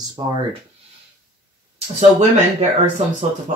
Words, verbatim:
inspired. So women, there are some sorts of